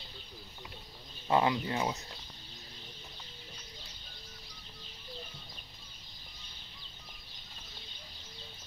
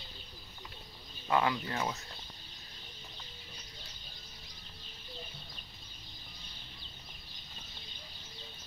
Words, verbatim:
Ah, não tem água.